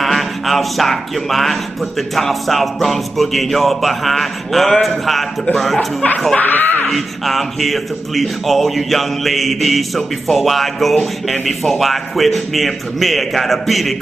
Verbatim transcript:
I'll shock your mind. Put the top South Bronx boogie in your behind. What? I'm too hot to burn, too cold to freeze. I'm here to please all you young ladies. So before I go and before I quit, me and Premier gotta beat it.